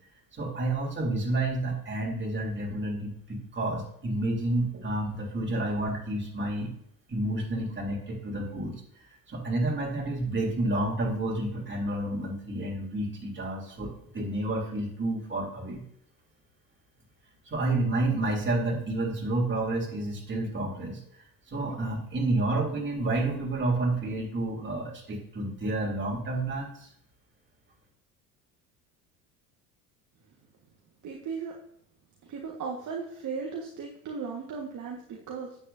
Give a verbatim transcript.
So I also visualize the end result regularly because imaging uh, the future I want keeps my emotionally connected to the goals. So another method is breaking long-term goals into annual, monthly, and weekly tasks so they never feel too far away. So I remind myself that even slow progress is still progress. So, uh, in your opinion, why do people often fail to uh, stick to their long-term plans? People, people often fail to stick to long term plans because